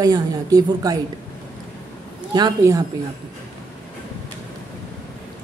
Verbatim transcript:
यहाँ यहाँ के फॉर काइट, यहाँ पे यहाँ पे यहाँ पे